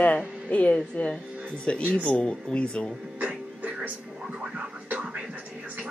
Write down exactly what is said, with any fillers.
Yeah, he is, yeah. He's an evil weasel.